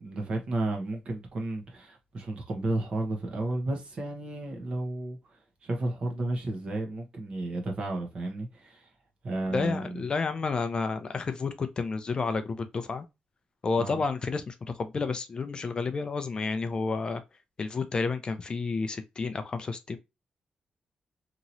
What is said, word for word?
دفعتنا ممكن تكون مش متقبلة الحوار ده في الأول، بس يعني لو شاف الحوار ده ماشي ازاي ممكن يتفاعلوا، فاهمني؟ لا يا آه. لا يا عم، انا انا أنا اخر فوت كنت منزله على جروب الدفعه. هو اه. طبعا في ناس مش متقبله، بس دول مش الغالبيه العظمى يعني. هو الفوت تقريبا كان فيه ستين او خمسة وستين